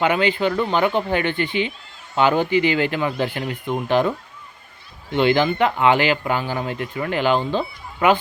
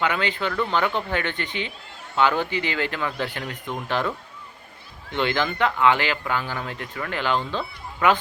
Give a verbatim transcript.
పరమేశ్వరుడు, మరొక సైడ్ వచ్చేసి పార్వతీదేవి అయితే మనకు దర్శనమిస్తూ ఉంటారు. ఇదో ఇదంతా ఆలయ ప్రాంగణం అయితే చూడండి ఎలా ఉందో.